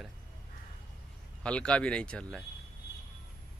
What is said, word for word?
हल्का भी नहीं चल रहा है।